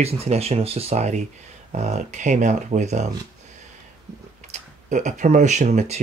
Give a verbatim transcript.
International Society uh, came out with um, a promotional material